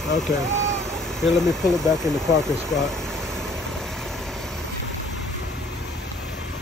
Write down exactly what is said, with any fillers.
Okay, here, let me pull it back in the parking spot.